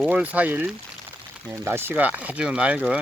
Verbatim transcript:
오월 사일 날씨가 아주 맑은